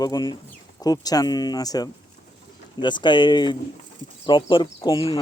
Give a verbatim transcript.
बघून खूप छान असं जसं काय प्रॉपर कोंब